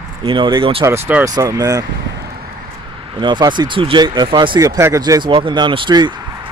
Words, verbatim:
You know, they're gonna try to start something, man. You know, if I see two Jake, if I see a pack of Jakes walking down the street,